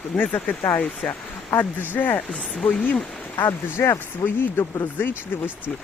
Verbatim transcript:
не захитаюся, адже своїм, адже в своїй доброзичливості